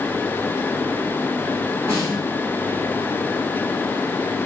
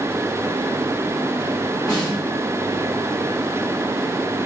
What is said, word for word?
(no speech)